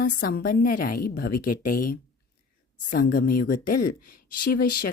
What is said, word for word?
സമ്പന്നരായി ഭവിക്കട്ടെ. സംഗമയുഗത്തിൽ ശിവശക്തി